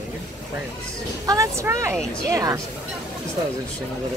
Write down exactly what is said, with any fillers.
France. Oh, that's right. Yeah. Just thought it was interesting.